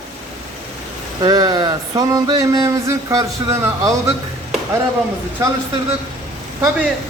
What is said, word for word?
Ee, sonunda emeğimizin karşılığını aldık. Arabamızı çalıştırdık. Tabii